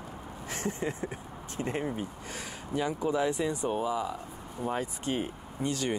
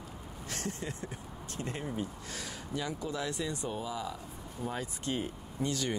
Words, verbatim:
記念日にゃんこ大戦争は毎月にじゅう